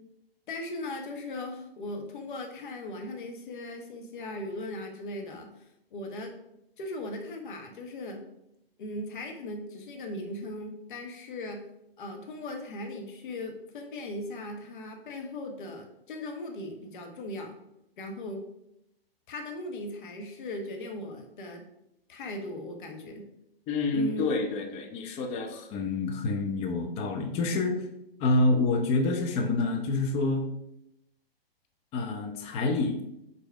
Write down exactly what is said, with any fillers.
但是呢，就是我通过看网上的一些信息啊、舆论啊之类的，我的就是我的看法就是，嗯，彩礼可能只是一个名称，但是呃，通过彩礼去分辨一下它背后的真正目的比较重要，然后它的目的才是决定我的态度，我感觉，嗯，对嗯对对，你说的很很有道理。就是呃，我觉得是什么呢？就是说呃，彩礼。